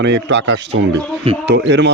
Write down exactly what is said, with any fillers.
মানে একটু আকাশচুম্বী। তো এর